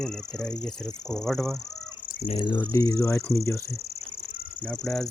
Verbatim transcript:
અત્યારે આવી ગયા છે રચકો વાઢવા ને જો દી જો આથમી ગયો છે ને આપણે આજ